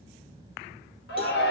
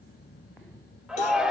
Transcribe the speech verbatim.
(no speech)